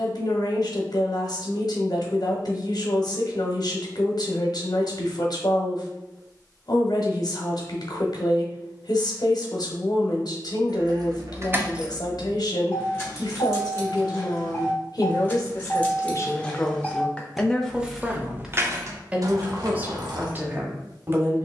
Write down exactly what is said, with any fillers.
It had been arranged at their last meeting that without the usual signal he should go to her tonight before twelve. Already his heart beat quickly. His face was warm and tingling with pleasant excitation. He felt a good man. He noticed this hesitation in Roland's look, and therefore frowned, and moved closer up to him.